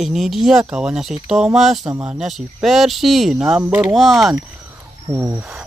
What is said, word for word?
Ini dia kawannya si Thomas, namanya si Percy number one. Uh,